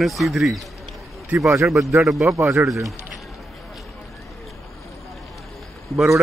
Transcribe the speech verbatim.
C three થી પાછળ બધા ડબ્બા પાછળ છે. બરોડા